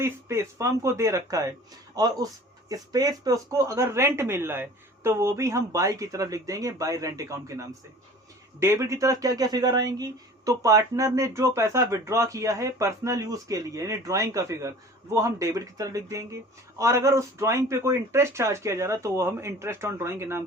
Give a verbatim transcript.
Space firm को दे रखा है और उस स्पेस पे उसको अगर रेंट मिल रहा है तो वो भी हम बाय की तरफ लिख देंगे, बाय रेंट अकाउंट के नाम से। डेबिट की तरफ क्या क्या फिगर आएंगी, तो पार्टनर ने जो पैसा विड्रॉ किया है पर्सनल यूज के लिए यानी ड्राइंग का फिगर, वो हम डेबिट की तरफ लिख देंगे। और अगर उस ड्राइंग पे कोई इंटरेस्ट चार्ज किया जा रहा है तो वो हम इंटरेस्ट ऑन ड्राइंग के नाम